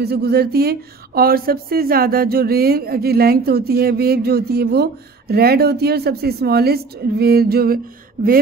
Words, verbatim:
से गुजरती है और सबसे ज़्यादा जो रेव की लेंथ होती है, वेव जो होती है वो रेड होती है, और सबसे स्मॉलेस्ट वेव जो वेव